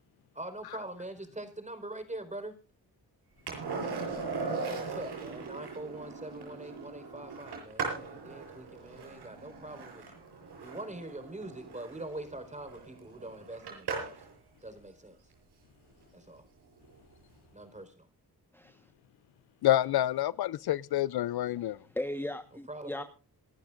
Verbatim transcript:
Oh, no problem, man. Just text the number right there, brother. nine four one, seven one eight, one eight five five, man. We ain't tweaking, man. We ain't got no problem with you. We want to hear your music, but we don't waste our time with people who don't invest in it. Doesn't make sense. That's all. Nothing personal. Nah, nah, nah. I'm about to text that joint right now. Hey, y'all. No problem. Y'all.